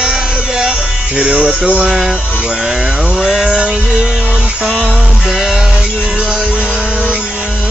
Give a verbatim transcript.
Hit it with the wind. Well, well, you